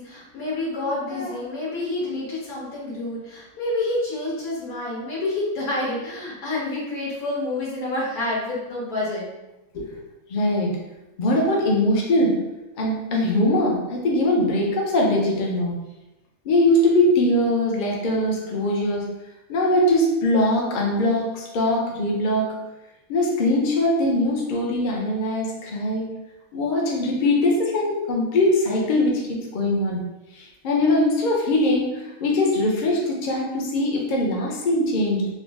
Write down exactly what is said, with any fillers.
Maybe got busy, maybe he deleted something rude, maybe he changed his mind, maybe he died, and we create full movies in our head with no budget. Right. What about emotional and, and humor? I think even breakups are digital now. There used to be tears, letters, closures. Now it is block, unblock, stalk, reblock. In a screenshot, the new story, analyze, cry, watch and repeat. This is like a complete cycle which keeps going on. And you know, instead of healing, we just refresh the chat to see if the last scene changed.